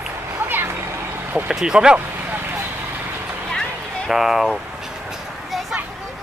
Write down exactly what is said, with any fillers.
หกนาทีครบแล้วดาว